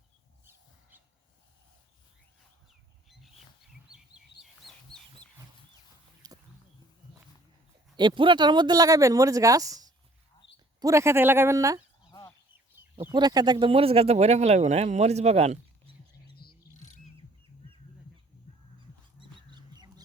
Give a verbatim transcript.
এই পুরাটার মধ্যে লাগাবেন মরিচ গাছ, পুরা খেতে লাগাবেন না? পুরা খেতে একদম মরিচ গাছ তো ভরে ফেলাবো না, মরিচ বাগান।